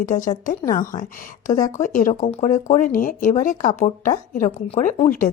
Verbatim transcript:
এটা যাতে না হয়। তো দেখো এরকম করে করে নিয়ে এবারে কাপড়টা এরকম করে উল্টে